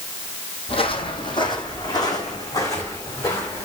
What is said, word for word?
(no speech)